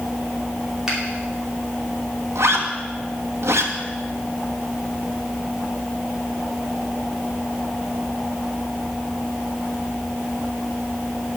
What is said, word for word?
(no speech)